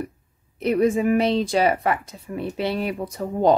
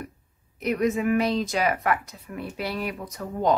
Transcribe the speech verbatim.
it was a major factor for me being able to walk.